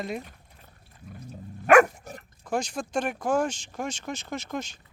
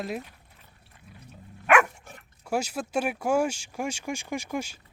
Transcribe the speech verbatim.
Ali. Koş fıttırık koş. Koş koş koş koş.